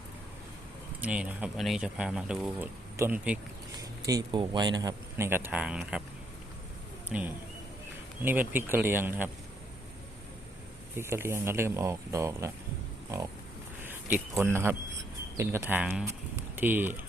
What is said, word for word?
นี่นะครับวันนี้จะพามาดูต้นพริกที่ปลูกไว้นะครับในกระถางนะครับนี่นี่เป็นพริกกระเลียงนะครับพริกกระเลียงก็เริ่มออกดอกแล้วออกติดผลนะครับเป็นกระถางที่